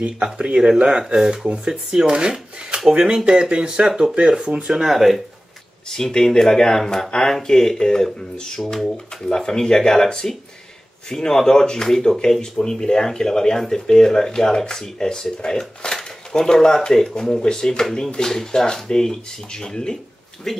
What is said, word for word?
di aprire la eh, confezione. Ovviamente è pensato per funzionare, si intende la gamma, anche eh, sulla famiglia Galaxy. Fino ad oggi vedo che è disponibile anche la variante per Galaxy S tre. Controllate comunque sempre l'integrità dei sigilli. Vediamo